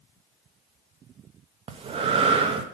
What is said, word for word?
(no speech)